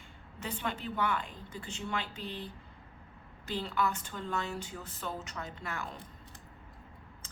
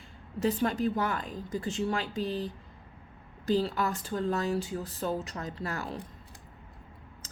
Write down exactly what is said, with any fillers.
this might be why, because you might be being asked to align to your soul tribe now.